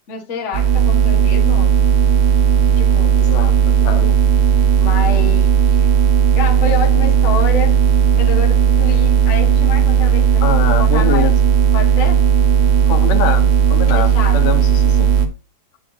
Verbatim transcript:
Mas será que tá acontecendo mesmo? Tipo, exato. Mas, ah, foi ótima história. Eu agora preciso ir. Aí a gente marca outra vez pra ah, contar mais. Pode ser? Combinado, combinado. Fazemos isso sim.